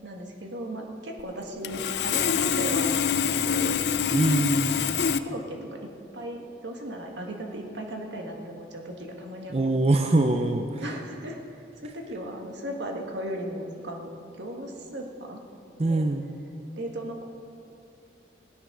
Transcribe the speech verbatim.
なんですけど、まあ、結構私コロッケとかいっぱいどうせなら揚げたていっぱい食べたいなって思っちゃう時がたまにあって、おそういう時はあのスーパーで買うよりも他の業務スーパー、うん、冷凍の